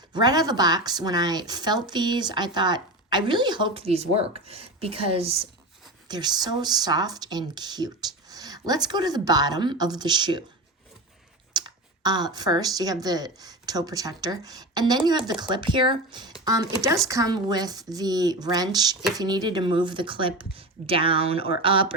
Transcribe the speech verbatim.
Right out of the box, when I felt these, I thought, I really hoped these work because they're so soft and cute. Let's go to the bottom of the shoe. Uh, first, you have the toe protector, and then you have the clip here. Um, it does come with the wrench if you needed to move the clip down or up